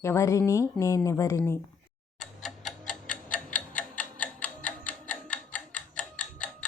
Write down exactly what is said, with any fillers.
ఎవరిని నేనెవరిని.